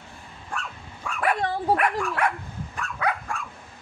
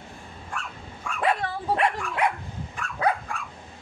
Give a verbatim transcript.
Ayaw, ang gagaling yan.